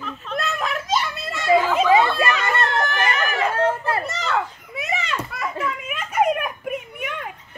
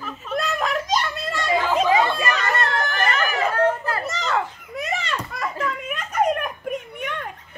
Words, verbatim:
ना मर गया मेरा no mira hasta mira que hay los exprimió